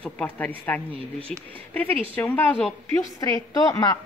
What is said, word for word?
sopporta ristagni idrici, preferisce un vaso più stretto ma